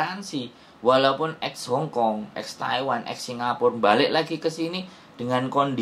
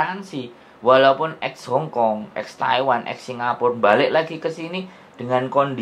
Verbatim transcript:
ekspansi. Walaupun ex Hong Kong, ex Taiwan, ex Singapura balik lagi ke sini dengan kondisi